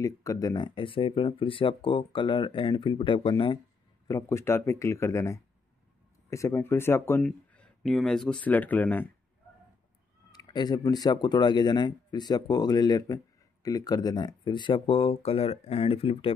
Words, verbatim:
Click कर देना है। ऐसे ही फ्रेंड फिर से आपको कलर एंड फिल पर टैप करना है, फिर आपको स्टार पे क्लिक कर देना है। ऐसे फ्रेंड फिर से आपको न्यू इमेज को सिलेक्ट कर लेना है। ऐसे फिर से आपको थोड़ा आगे जाना है, फिर से आपको अगले लेयर पे क्लिक कर देना है। फिर से आपको कलर एंड फिल पर टैप